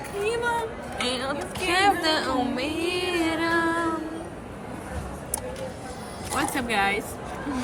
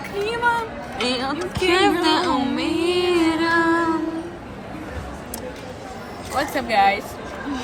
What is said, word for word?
What's up, guys?